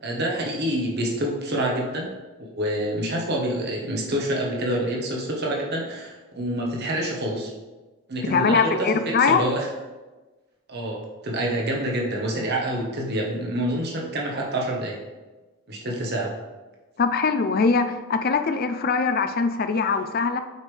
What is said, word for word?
ده حقيقي بيستوي بسرعة جدًا، ومش عارف هو بي مستوي شوية قبل كده والّا إيه، بس هو بيستوي بسرعة جدًا وما بتتحرقش خالص، لكن بتعملها في الأفضل الair تاخد chips اللي fryer؟ هو آه، بتبقى جامدة جدًا وسريعة أوي، بت يعني ما أظنش إنها بتكمّل حتى عشر دقايق، مش تِلت ساعة. طب حلو، هي أكلات الair fryer عشان سريعة وسهلة